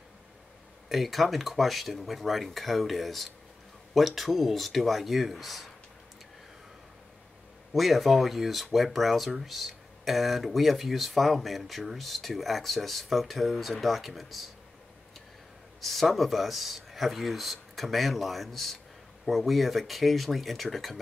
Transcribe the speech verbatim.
A common question when writing code is, what tools do I use? We have all used web browsers, and we have used file managers to access photos and documents. Some of us have used command lines where we have occasionally entered a command